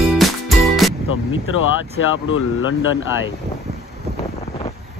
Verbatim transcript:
તો મિત્રો આ છે આપણું લંડન આઈ।